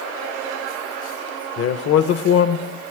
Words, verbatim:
Therefore the form